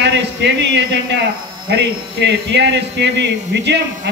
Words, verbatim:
TRS KV agenda మరి TRS KV విజయం